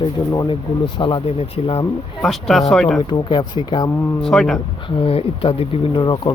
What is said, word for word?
এই জন্য অনেকগুলো সালাদ এনেছিলাম, পাঁচটা ছয়টা টমেটো ক্যাপসিকাম ছয়টা ইত্যাদি বিভিন্ন রকম